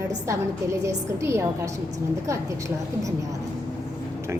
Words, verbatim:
నడుస్తామని తెలియజేసుకుంటూ ఈ అవకాశం ఇచ్చినందుకు అధ్యక్షుల వారికి ధన్యవాదాలు.